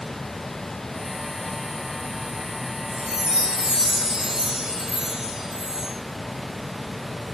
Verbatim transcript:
(no speech)